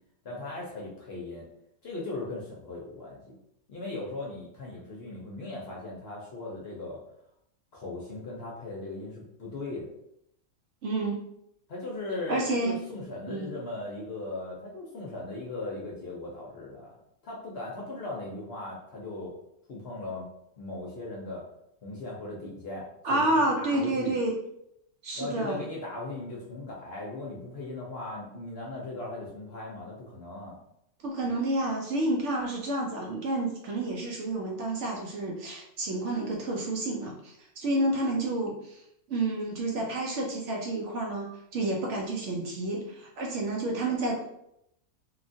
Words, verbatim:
但他还是采取配音，这个就是跟审核有关系。因为有时候你看影视剧，你会明显发现他说的这个口型跟他配的这个音是不对的。嗯，他就是而且送审的这么一个，他就是送审的一个一个结果导致的。他不敢，他不知道哪句话他就触碰了某些人的红线或者底线，所以给你啊，对打回去。对对，是然后结果给的，你打回去，你就重改。如果你不配音的话，你难道这段还得重拍吗？那不可能啊。不可能的呀。所以你看啊，是这样子啊，你看可能也是属于我们当下就是情况的一个特殊性嘛。所以呢，他们就嗯，就是在拍摄题材这一块儿呢，就也不敢去选题，而且呢，就是他们在